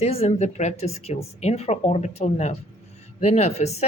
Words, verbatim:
is in the practice skills. Infraorbital nerve. The nerve is